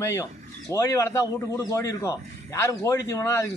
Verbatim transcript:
மேயும் கோழி வளர்த்தா வீட்டுக்கு வீட்டு கோழி இருக்கும். யாரும் கோழி தீவனா அதுக்கு